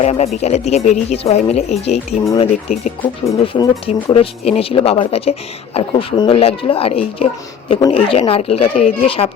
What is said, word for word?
আমরা বিকালের দিকে বেরিয়েছি সবাই মিলে। এই যে এই থিমগুলো দেখতে দেখতে খুব সুন্দর সুন্দর থিম করে এনেছিল বাবার কাছে, আর খুব সুন্দর লাগছিলো। আর এই যে দেখুন, এই যে নারকেল গাছের এই দিয়ে সাপ